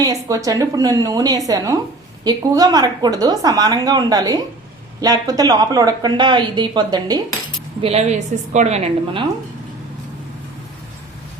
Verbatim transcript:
వేసుకోవచ్చండి. ఇప్పుడు నేను నూనె వేసాను, ఎక్కువగా మరగకూడదు, సమానంగా ఉండాలి, లేకపోతే లోపల ఉడకకుండా ఇది అయిపోద్దండి. ఇలా వేసేసుకోవడమేనండి మనం.